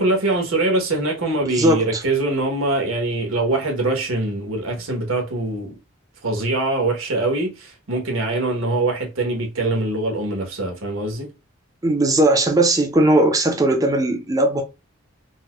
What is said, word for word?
كلها فيها عنصرية، بس هناك هما بالظبط. بيركزوا ان هما يعني لو واحد راشن والاكسنت بتاعته فظيعة وحشة قوي، ممكن يعينوا ان هو واحد تاني بيتكلم اللغة الأم نفسها. فاهم قصدي؟ بالظبط عشان بس يكون هو اكسبتبل قدام ال- الاب.